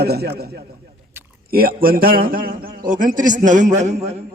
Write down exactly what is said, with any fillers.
એ બંધારણ ઓગણત્રીસ નવેમ્બર